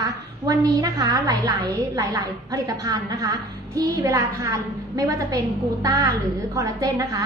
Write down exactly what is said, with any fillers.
วันนี้นะคะหลายๆหลายๆผลิตภัณฑ์นะคะที่เวลาทานไม่ว่าจะเป็นกูต้าหรือคอลลาเจนนะคะ